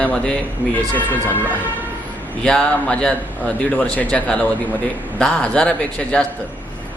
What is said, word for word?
मध्ये मी यशस्वी झालो आहे। या माझ्या दीड वर्षाच्या कालावधीमध्ये दहा हजारापेक्षा जास्त